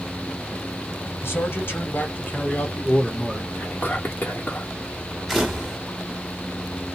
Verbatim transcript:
The sergeant turned back to carry out the order, muttered, "Kenny Crockett, Kenny Crockett."